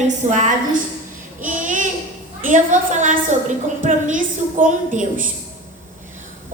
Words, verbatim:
abençoados e eu vou falar sobre compromisso com Deus.